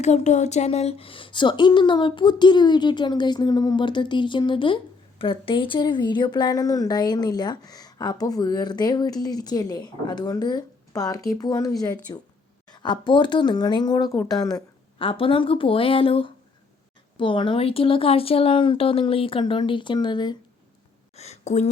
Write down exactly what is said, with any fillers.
Welcome to our channel. So ഇന്ന് നമ്മൾ പുതിയൊരു വീഡിയോ ഇട്ടാണ് ഗൈസ് നിങ്ങളുടെ മുമ്പത്തെത്തിയിരിക്കുന്നത്. പ്രത്യേകിച്ച് ഒരു വീഡിയോ പ്ലാനൊന്നും ഉണ്ടായിരുന്നില്ല. അപ്പോൾ വെറുതെ വീട്ടിലിരിക്കുകയല്ലേ, അതുകൊണ്ട് പാർക്കിൽ പോകാമെന്ന് വിചാരിച്ചു. അപ്പോൾ ഓർത്തു നിങ്ങളെയും കൂടെ കൂട്ടാമെന്ന്. അപ്പോൾ നമുക്ക് പോയാലോ? പോണ വഴിക്കുള്ള കാഴ്ചകളാണ് കേട്ടോ നിങ്ങൾ ഈ കണ്ടുകൊണ്ടിരിക്കുന്നത്. കുഞ്ഞ്